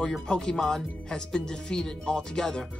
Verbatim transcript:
or your Pokemon has been defeated altogether.